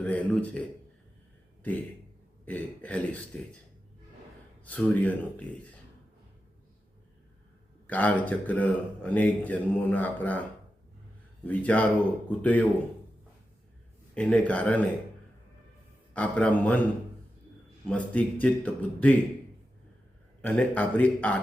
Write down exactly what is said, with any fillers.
રહેલું છે તે એ હેલિક્સ તેજ, સૂર્યનું તેજ. કાળચક્ર અનેક જન્મોના આપણા વિચારો, કૃત્યો, એને કારણે આપણા મન, મસ્તિષ્ક, ચિત્ત, બુદ્ધિ અને આપણી આ